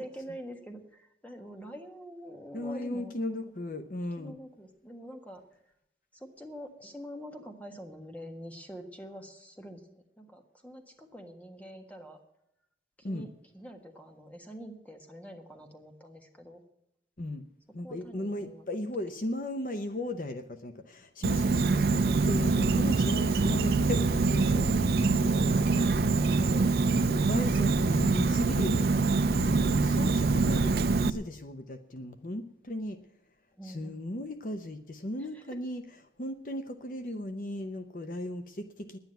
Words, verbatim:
ちゃいけないんですけど、あのライオンはライオン気の毒。う気のん。毒です。でもなんか、そっちのシマウマとかパイソンの群れに集中はするんですね。なんか、そんな近くに人間いたら気に、うん。気になるというか、あの、餌認定されないのかなと思ったんですけど、うん。そなんかい、こは大もういっぱい違法で、シマウマ違法代だから、なんか、シマウマ、シマウマっていうの、シマウマ、シマウマ、シマウマって言っても、バイソンにすぐ草食動物の数で勝負だっていうのも本当にすうん。ごい数いて、その中に本当に隠れるようになんかライオン奇跡的